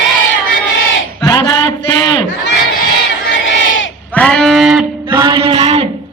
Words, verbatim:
Bye-bye.